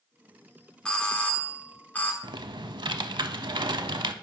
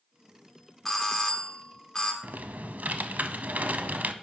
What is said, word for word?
(no speech)